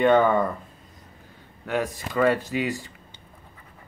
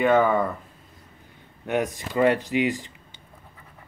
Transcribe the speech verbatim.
Yeah, let's scratch these